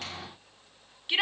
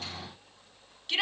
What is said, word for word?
Get